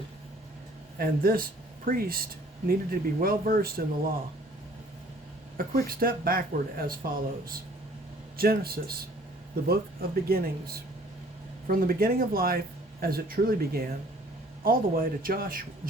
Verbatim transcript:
and this priest needed to be well versed in the law. A quick step backward as follows. Genesis, the book of beginnings. From the beginning of life, as it truly began, all the way to Joshua,